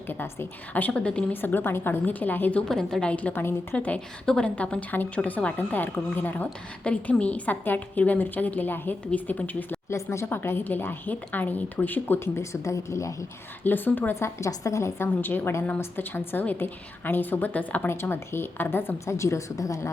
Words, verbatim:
शक्यता असते। अशा पद्धतीने मी सगळं पाणी काढून घेतलेलं आहे। जोपर्यंत डाळीतलं पाणी निथळत आहे तोपर्यंत आपण छान एक छोटंसं वाटण तयार करून घेणार आहोत। तर इथे मी सात ते आठ हिरव्या मिरच्या घेतलेल्या आहेत, वीस ते पंचवीस लसणाच्या पाकळ्या घेतलेल्या आहेत आणि थोडीशी कोथिंबीरसुद्धा घेतलेली आहे। लसूण थोडासा जास्त घालायचा म्हणजे वड्यांना मस्त छान चव येते आणि सोबतच आपण याच्यामध्ये अर्धा चमचा जिरंसुद्धा घालणार